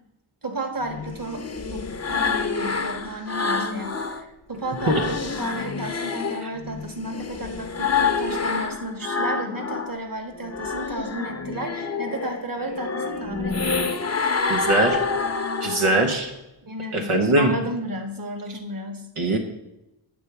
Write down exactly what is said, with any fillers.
Topal talimde to Topal talimde Süperleri tahsilden revali tahtasından tepe taklak taşların arasında düştüler ve ne tahterevali tahtasını tazmin ettiler ne de tahterevali tahtasını tamir ettiler. Güzel. Güzel. Yine Efendim? Zorladım biraz, zorladım biraz. İyi.